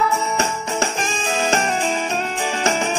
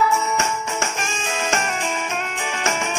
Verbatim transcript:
(no speech)